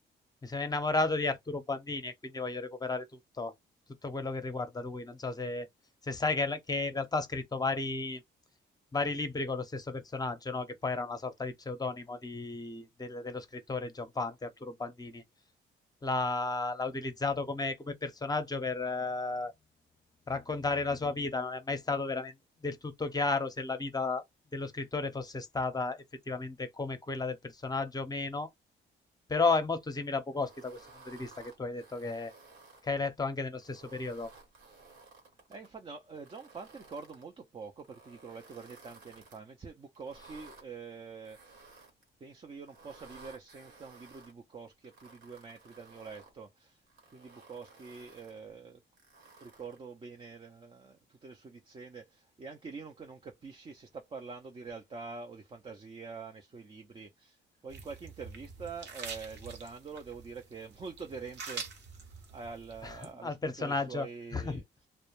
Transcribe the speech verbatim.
Mi sono innamorato di Arturo Bandini e quindi voglio recuperare tutto, tutto quello che riguarda lui. Non so se, se sai che, che in realtà ha scritto vari, vari libri con lo stesso personaggio, no? Che poi era una sorta di pseudonimo di- del- dello scrittore John Fante, Arturo Bandini. L'ha l'ha utilizzato come, come personaggio per eh, raccontare la sua vita. Non è mai stato veramente del tutto chiaro se la vita dello scrittore fosse stata effettivamente come quella del personaggio o meno. Però è molto simile a Bukowski da questo punto di vista che tu hai detto che, che hai letto anche nello stesso periodo. Eh, infatti no, eh, John Fante ricordo molto poco perché ti dico l'ho letto veramente tanti anni fa, invece Bukowski eh, penso che io non possa vivere senza un libro di Bukowski a più di due metri dal mio letto, quindi Bukowski eh, ricordo bene eh, tutte le sue vicende e anche lì non, ca- non capisci se sta parlando di realtà o di fantasia nei suoi libri. Poi in qualche intervista, eh, guardandolo, devo dire che è molto aderente al- allo Al spirito dei personaggio. suoi,